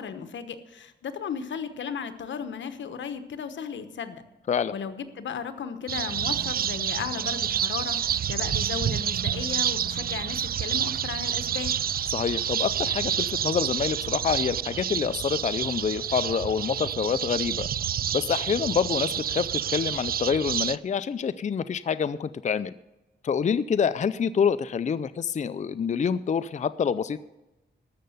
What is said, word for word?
المفاجئ ده طبعا بيخلي الكلام عن التغير المناخي قريب كده وسهل يتصدق. فعلا. ولو جبت بقى رقم كده موثق زي أعلى درجة حرارة، ده بقى بيزود المصداقية وبيشجع الناس يتكلموا أكتر عن الأسباب. صحيح. طب أكتر حاجة بتلفت نظر زمايلي بصراحة هي الحاجات اللي أثرت عليهم زي الحر أو المطر في أوقات غريبة، بس أحيانا برضه ناس بتخاف تتكلم عن التغير المناخي عشان شايفين مفيش حاجة ممكن تتعمل. فقولي لي كده، هل في طرق تخليهم يحسوا إنه ليهم دور فيه حتى لو بسيط؟